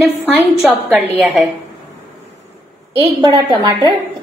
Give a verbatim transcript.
Fine chop कर लिया है। एक बड़ा टमाटर